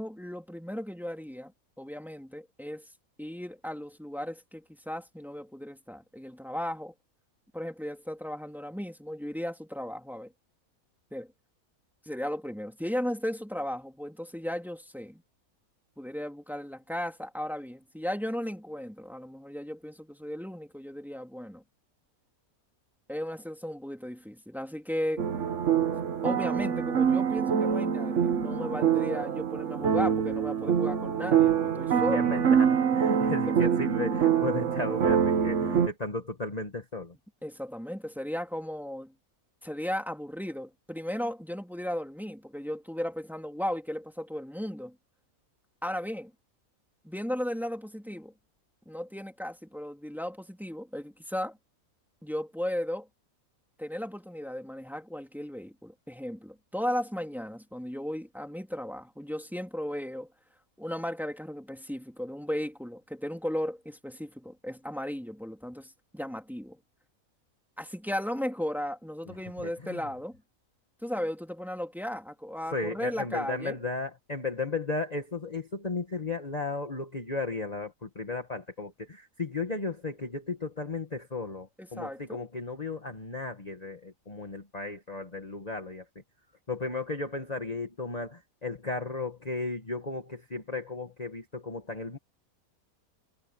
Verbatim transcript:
Lo primero que yo haría, obviamente, es ir a los lugares que quizás mi novia pudiera estar. En el trabajo, por ejemplo, ella está trabajando ahora mismo, yo iría a su trabajo a ver. Ser- Sería lo primero. Si ella no está en su trabajo, pues entonces ya yo sé. Podría buscar en la casa. Ahora bien, si ya yo no la encuentro, a lo mejor ya yo pienso que soy el único, yo diría, bueno, es una situación un poquito difícil. Así que, obviamente, como yo pienso que no hay nadie, no me valdría yo ponerme a jugar porque no voy a poder jugar con nadie, porque estoy Es solo. verdad. Es que Entonces, sirve ponerte a jugar de que estando totalmente solo. exactamente, sería como, sería aburrido. Primero, yo no pudiera dormir porque yo estuviera pensando, wow, ¿y qué le pasa a todo el mundo? Ahora bien, viéndolo del lado positivo, no tiene casi, pero del lado positivo, es que quizá yo puedo tener la oportunidad de manejar cualquier vehículo. Ejemplo, todas las mañanas cuando yo voy a mi trabajo, yo siempre veo una marca de carro en específico, de un vehículo que tiene un color específico, es amarillo, por lo tanto es llamativo. Así que a lo mejor a nosotros que vivimos de este lado, tú sabes, tú te pones a loquear, a, co- a Sí, correr en en la en verdad, en calle. verdad, en verdad, en verdad, eso, eso también sería la- lo que yo haría la, por primera parte, como que si yo ya yo sé que yo estoy totalmente solo, como así, Exacto. como que no veo a nadie de, como en el país o del lugar y así, lo primero que yo pensaría es tomar el carro que yo como que siempre como que he visto como tan